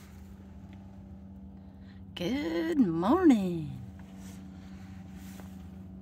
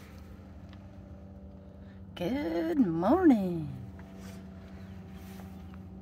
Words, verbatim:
Good morning.